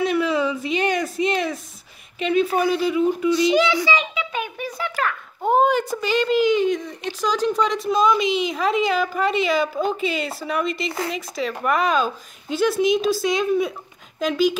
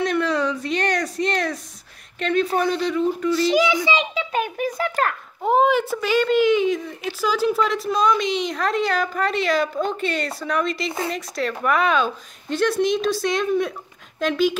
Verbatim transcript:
Animals. Yes, yes. Can we follow the route to reach? She is like the baby zebra. Oh, it's a baby. It's searching for its mommy. Hurry up, hurry up. Okay, so now we take the next step. Wow. You just need to save and be careful.